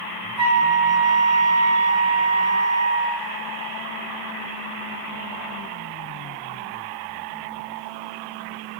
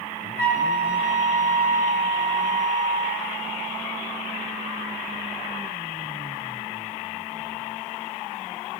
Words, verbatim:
(no speech)